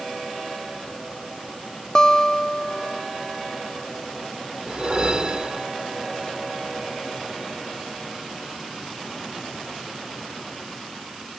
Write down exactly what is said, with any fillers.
(no speech)